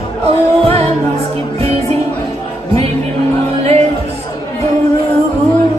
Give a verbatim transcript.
Oh, I must get busy, making more less.